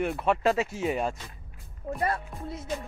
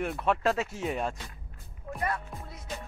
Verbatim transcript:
ঘরটাতে কি আছে? ওটা পুলিশ